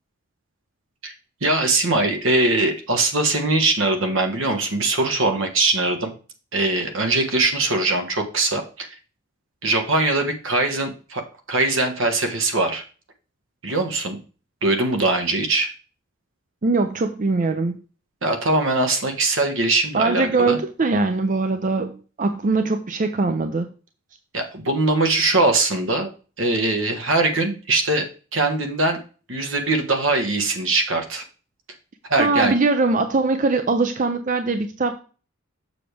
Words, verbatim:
Ya Simay, e, aslında senin için aradım ben biliyor musun? Bir soru sormak için aradım. E, öncelikle şunu soracağım çok kısa. Japonya'da bir Kaizen, fa- Kaizen felsefesi var. Biliyor musun? Duydun mu daha önce hiç? Yok çok bilmiyorum. Ya tamamen aslında kişisel gelişimle Daha önce alakalı. gördüm de yani bu arada aklımda çok bir şey kalmadı. Ya bunun amacı şu aslında. E, her gün işte kendinden yüzde bir daha iyisini çıkart. Her Ha yani biliyorum Atomik Ali- Alışkanlıklar diye bir kitap